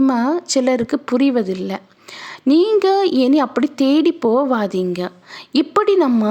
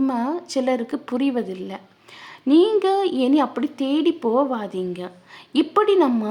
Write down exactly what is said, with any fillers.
சிலருக்கு புரிவதில்லை. நீங்கள் இனி அப்படி தேடி போவாதீங்க. இப்படி நம்ம